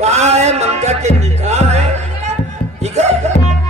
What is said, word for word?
कहाँ है? ममता के निकाह है, ठीक है?